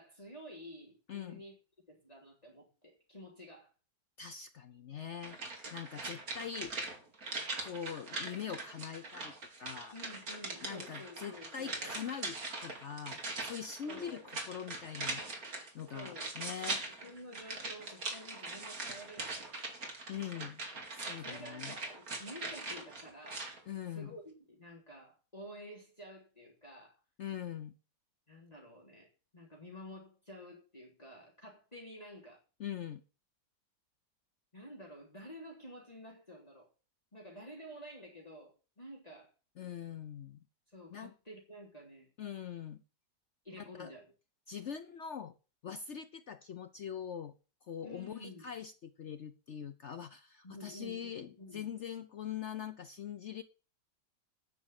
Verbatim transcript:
強いディズニープリンセスだなって思って、うん、気持ちが。確かにね。なんか絶対、こう、夢を叶えたいとか、うんうん、なんか絶対叶うとか、そういう信じる心みたいなのがね。うん、そうだよね。だから、うん、すごいなんか応援しちゃうっていうか、うん、なんだろうね、なんか見守っちゃうっていうか、勝手になんか、うん、なんだろう、誰の気持ちになっちゃうんだろう。なんか誰でもないんだけど、なんか、うん、そう、勝手になんかね、うん、入れ込んじゃう。自分の忘れてた気持ちをこう思い返してくれるっていうか、わ、私全然こんななんか信じれ